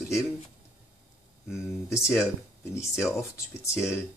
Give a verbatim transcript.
Zudem, mh, bisher bin ich sehr oft, speziell